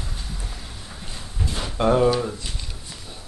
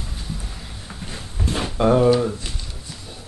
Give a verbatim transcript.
Uh,